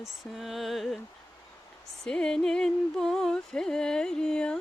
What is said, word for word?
Senin bu feryat